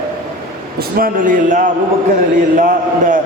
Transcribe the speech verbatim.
உஸ்மான் ரலியல்லாஹு, அபூபக்கர் ரலியல்லாஹு, இந்த